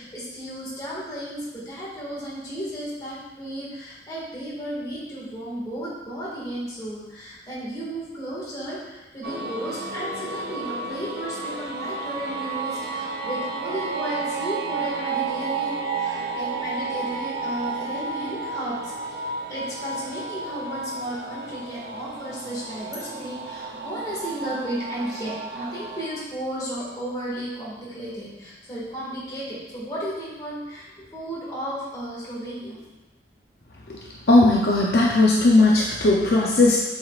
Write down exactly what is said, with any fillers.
Stews, dumplings, potatoes, and cheeses that feel like they were made to warm both body and soul. Then you move closer to the roast, and suddenly the flavors become lighter and used with olive oil, seafood, and Mediterranean, like Mediterranean, uh, Iranian herbs. It's fascinating how one small country can offer such diversity on a single plate, and yet nothing feels forced or overly complicated. Sorry, complicated. So, what do you think on food of uh, Slovenia? Oh my god, that was too much to process.